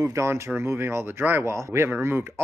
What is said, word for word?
Moved on to removing all the drywall. We haven't removed all